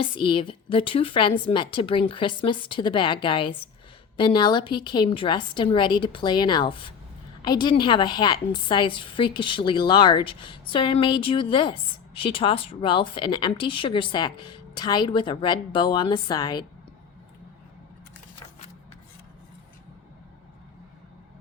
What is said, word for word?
Christmas Eve, the two friends met to bring Christmas to the bad guys. Vanellope came dressed and ready to play an elf. I didn't have a hat in size freakishly large, so I made you this. She tossed Ralph an empty sugar sack tied with a red bow on the side.